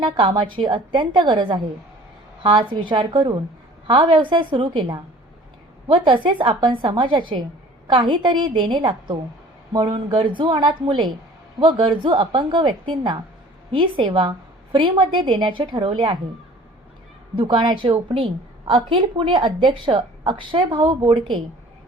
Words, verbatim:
कामाची अत्यंत गरज आहे हाच विचार करून हा व्यवसाय सुरू केला व तसेच आपण समाजाचे काहीतरी देणे लागतो म्हणून गरजू अनाथ मुले व गरजू अपंग व्यक्तींना ही सेवा फ्रीमध्ये देण्याचे ठरवले आहे। दुकानाचे ओपनिंग अखिल पुणे अध्यक्ष अक्षय भाऊ बोडके